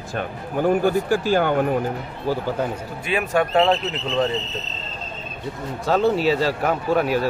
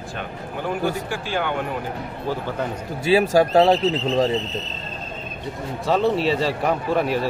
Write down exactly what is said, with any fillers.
अच्छा, मतलब उनको तो दिक्कत थी यहाँ होने होने में? वो तो पता नहीं सर। तो जीएम साहब ताला क्यों नहीं खुलवा रहे अभी तक? चालू नहीं है, काम पूरा नहीं है।